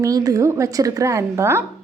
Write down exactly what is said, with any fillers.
மீது வச்சிருக்கிற அன்பை